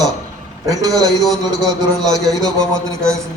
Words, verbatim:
రెండు వేల ఐదు వందల అడుగుల దూరం లాగి ఐదో బహుమతిని కైవసం